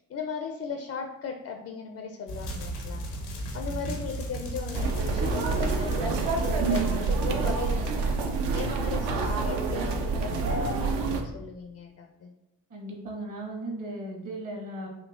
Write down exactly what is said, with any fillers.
இந்த மாரி சில ஷார்ட்கட் அப்படிங்கிற மாரி சொல்லுவாங்க இல்லைங்களா? அந்த மாரி உங்களுக்கு தெரிஞ்ச ஒரு சொல்லுவீங்க ஏதாவது? கண்டிப்பாங்க. நான் வந்து இந்த இதுலலாம்